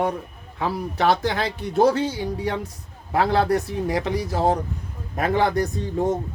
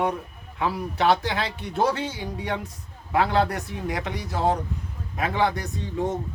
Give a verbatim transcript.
और हम चाहते हैं कि जो भी इंडियंस, बांग्लादेशी, नेपालीज और बांग्लादेशी लोग